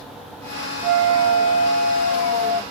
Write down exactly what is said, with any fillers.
(no speech)